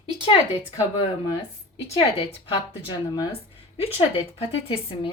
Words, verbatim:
iki adet kabağımız, iki adet patlıcanımız, üç adet patatesimiz,